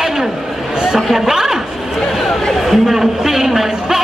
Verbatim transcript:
Só que agora não tem mais volta.